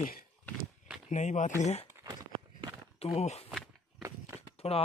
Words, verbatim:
नई बात नहीं है, तो थोड़ा